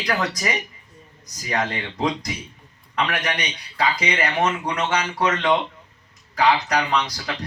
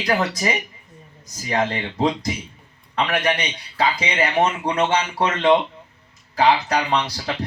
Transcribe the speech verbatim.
এটা হচ্ছে শিয়ালের বুদ্ধি। আমরা জানি কাকের এমন গুণগান করলো, কাক তার মাংসটা